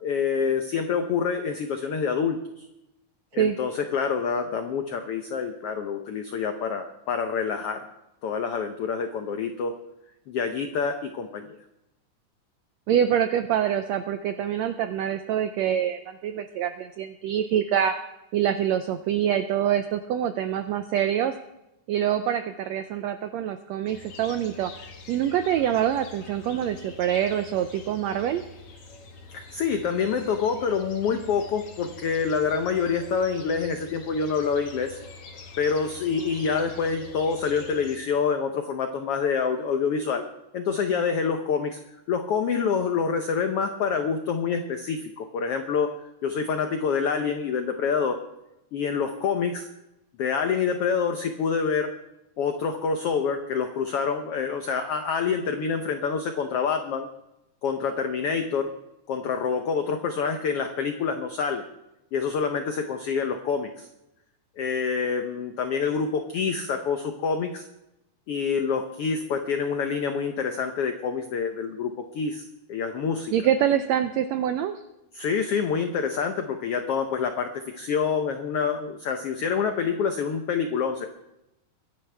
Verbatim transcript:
eh, siempre ocurre en situaciones de adultos. Sí. Entonces, claro, da, da mucha risa y claro, lo utilizo ya para, para relajar todas las aventuras de Condorito, Yayita y compañía. Oye, pero qué padre, o sea, porque también alternar esto de que tanta investigación científica y la filosofía y todo esto es como temas más serios y luego para que te rías un rato con los cómics, está bonito. ¿Y nunca te llamaron la atención como de superhéroes o tipo Marvel? Sí, también me tocó, pero muy poco, porque la gran mayoría estaba en inglés. En ese tiempo yo no hablaba inglés, pero sí, y ya después todo salió en televisión, en otros formatos más de audio, audiovisual. Entonces ya dejé los cómics. Los cómics los, los reservé más para gustos muy específicos. Por ejemplo, yo soy fanático del Alien y del Depredador, y en los cómics de Alien y Depredador sí pude ver otros crossover que los cruzaron. Eh, o sea, Alien termina enfrentándose contra Batman, contra Terminator, contra Robocop, otros personajes que en las películas no salen, y eso solamente se consigue en los cómics. Eh, también el grupo Kiss sacó sus cómics, y los Kiss pues tienen una línea muy interesante de cómics de, del grupo Kiss, que ya es música. ¿Y qué tal están? ¿Sí están buenos? Sí, sí, muy interesante, porque ya toman pues la parte ficción, es una, o sea, si hicieran una película sería un peliculón.